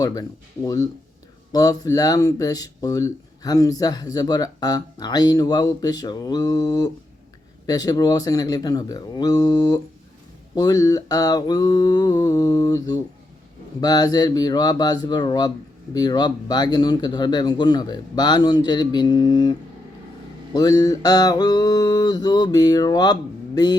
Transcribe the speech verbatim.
করবেন। উল কফ লাম পেশ উল, হামজাহ জবর আ, আইন ওয়াও পেশ উ, পেশে ওয়াও সেখানে ক্লিপটান হবে উ। উল আউযু, বাজের বি র বাজ জবর রব, বি রব বাগে নুনকে ধরবে এবং গুণ হবে, বা নুন জের বিন। উল আউযু বি রব্বি